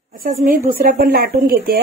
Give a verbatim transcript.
असंच मी दुसरा पण लाटून घेते.